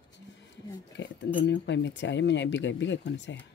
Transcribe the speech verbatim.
Kaya ito doon yung kay Mitzi. Ayaw mo niya ibigay. Bigay ko na sa'yo.